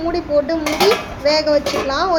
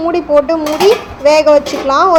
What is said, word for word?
மூடி போட்டு மூடி வேக வச்சுக்கலாம்.